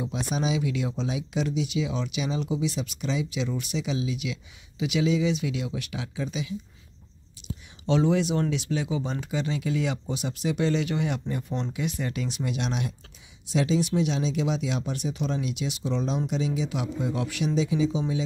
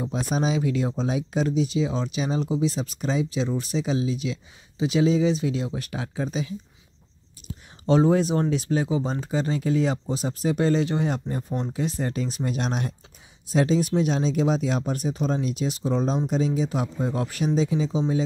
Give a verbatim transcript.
तो पसंद आए वीडियो को लाइक कर दीजिए और चैनल को भी सब्सक्राइब जरूर से कर लीजिए। तो चलिए गाइस वीडियो को स्टार्ट करते हैं। ऑलवेज ऑन डिस्प्ले को बंद करने के लिए आपको सबसे पहले जो है अपने फ़ोन के सेटिंग्स में जाना है। सेटिंग्स में जाने के बाद यहाँ पर से थोड़ा नीचे स्क्रॉल डाउन करेंगे तो आपको एक ऑप्शन देखने को मिलेगा